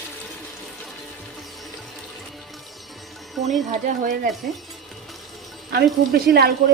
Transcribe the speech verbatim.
পনির ভাজা হয়ে গেছে। আমি খুব বেশি লাল করে